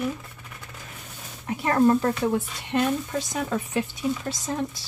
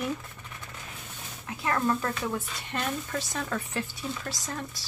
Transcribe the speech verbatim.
I can't remember if it was ten percent or fifteen percent.